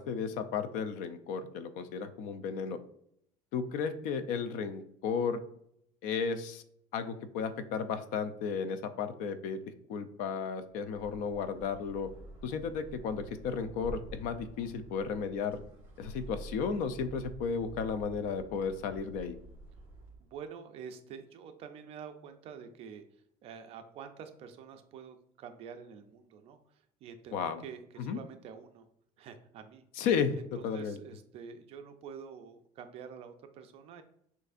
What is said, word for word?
de esa parte del rencor, que lo consideras como un veneno. ¿Tú crees que el rencor es algo que puede afectar bastante en esa parte de pedir disculpas, que es mejor no guardarlo? ¿Tú sientes de que cuando existe rencor es más difícil poder remediar esa situación o siempre se puede buscar la manera de poder salir de ahí? Bueno, este, yo también me he dado cuenta de que, eh, a cuántas personas puedo cambiar en el mundo, ¿no? Y entender Wow. que que solamente a uno, a mí. Sí, Entonces, totalmente. este, yo no puedo cambiar a la otra persona